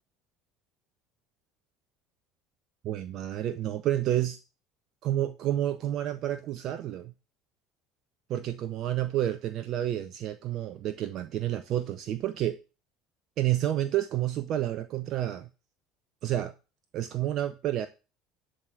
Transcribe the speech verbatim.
Güey, madre. No, pero entonces, ¿cómo, cómo, cómo harán para acusarlo? Porque ¿cómo van a poder tener la evidencia como de que el man tiene la foto? Sí, porque en este momento es como su palabra contra, o sea, es como una pelea.